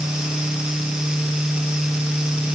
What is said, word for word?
(no speech)